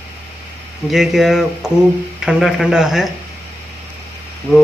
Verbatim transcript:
ये क्या खूब ठंडा ठंडा है।